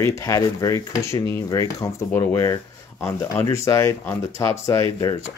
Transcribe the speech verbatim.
Very padded, very cushiony, very comfortable to wear. On the underside, on the top side, there's